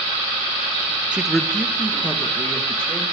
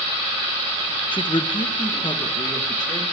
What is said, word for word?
Should rebuking publicly if betrayed